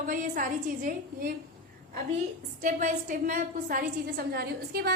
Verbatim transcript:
होगा ये सारी चीजें। ये अभी स्टेप बाय स्टेप मैं आपको सारी चीजें समझा रही हूँ। उसके बाद